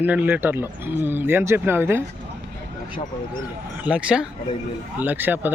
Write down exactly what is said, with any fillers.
పన్నెండు లీటర్లు ఎంత చెప్పినావు ఇది? లక్ష లక్ష పద